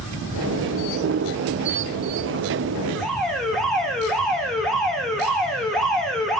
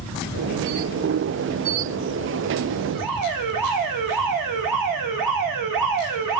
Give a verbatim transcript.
(no speech)